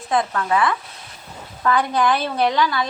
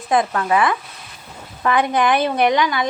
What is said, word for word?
இருப்பாங்க பாருங்கள். இவங்க எல்லாம் நல்லா